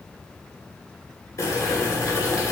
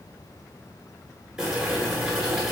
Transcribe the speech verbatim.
(no speech)